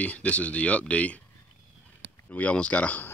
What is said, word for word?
This is the update. We almost got a